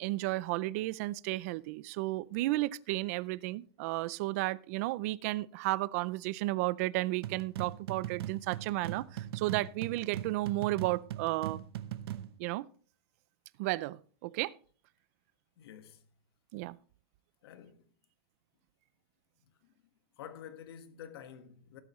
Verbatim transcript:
enjoy holidays and stay healthy. So we will explain everything, uh, so that you know we can have a conversation about it and we can talk about it in such a manner so that we will get to know more about uh, you know weather. Okay. Yes. Yeah. And hot weather is the time when